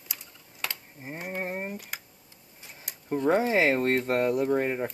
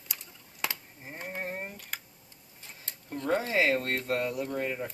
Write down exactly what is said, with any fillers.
And hooray! We've uh, liberated our